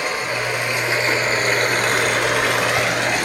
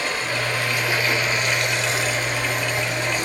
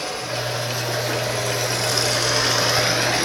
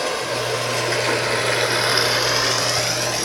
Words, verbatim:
(no speech)